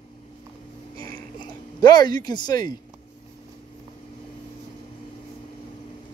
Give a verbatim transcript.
There you can see